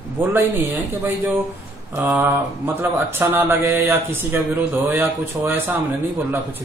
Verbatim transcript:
बोलना ही नहीं है कि भाई जो आ, मतलब अच्छा ना लगे या किसी का विरोध हो या कुछ हो, ऐसा हमने नहीं बोला कुछ।